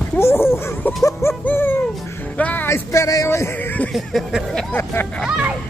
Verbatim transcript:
Uh! Ah, espera aí! Ai.